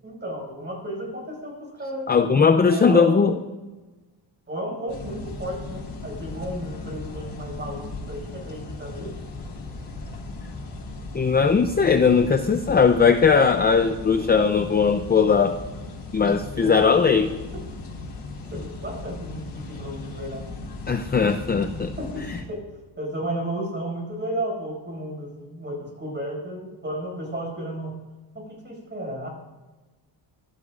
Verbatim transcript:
Então, alguma coisa aconteceu com os caras aí. Alguma bruxa andou. Ou é um ponto muito forte, né? Aí pegou um presidente mais maluco daí, que acredita nele. Não, não sei, né? Nunca se sabe. Vai que a- as bruxas andam voando por lá. Mas fizeram a lei. Foi bacana esse jogo de verdade. Essa é uma revolução muito legal, pô, pro mundo, assim. Uma descoberta. Todo o pessoal esperando. O que que você espera?